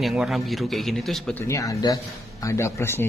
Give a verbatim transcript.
Yang warna biru kayak gini tuh sebetulnya ada ada plusnya